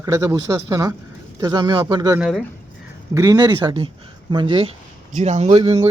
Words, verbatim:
लाकडाचा भुसा असतो ना त्याचा आम्ही वापर करणार आहे ग्रीनरीसाठी, म्हणजे जी रांगोळी बिंगोळी